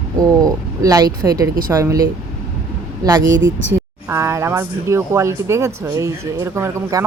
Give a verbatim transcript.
ও light fight আর কি সবাই মিলে লাগিয়ে দিচ্ছে। আর আমার ভিডিও কোয়ালিটি দেখেছো, এই যে এরকম এরকম কেন